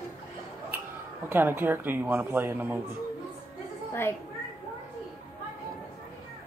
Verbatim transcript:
What kind of character you want to play in the movie? Like,